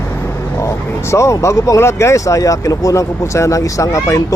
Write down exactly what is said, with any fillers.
Okay. So, bago po ang lahat guys, ay uh, kinukunan ko po sana ng isang uh, pahinto